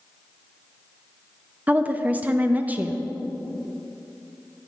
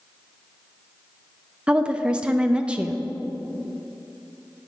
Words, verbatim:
How about the first time I met you?